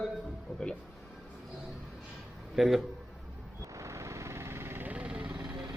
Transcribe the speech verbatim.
കുഴപ്പമില്ല. കയറിക്കോ.